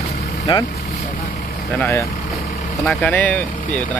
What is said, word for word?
Non? Enak ya. Tenaganya piye tenaga?